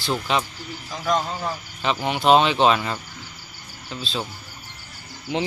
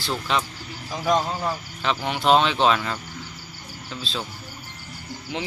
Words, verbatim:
สุกครับห้องทองห้องทองครับห้องท้องไว้ก่อนครับท่านผู้ชม